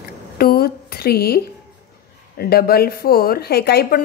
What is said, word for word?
to three double four हे काही पण